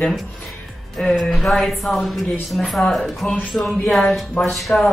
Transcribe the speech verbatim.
Ee, gayet sağlıklı geçti. Mesela konuştuğum diğer başka